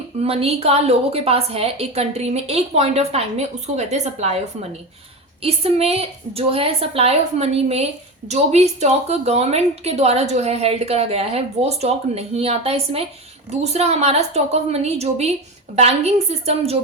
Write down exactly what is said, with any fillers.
Money का लोगों के पास है एक कंट्री में एक पॉइंट ऑफ टाइम में, उसको कहते हैं सप्लाई ऑफ मनी। इसमें जो है सप्लाई ऑफ मनी में जो भी स्टॉक गवर्नमेंट के द्वारा जो है हेल्ड करा गया है वो स्टॉक नहीं आता इसमें। दूसरा हमारा स्टॉक ऑफ मनी जो भी बैंकिंग सिस्टम जो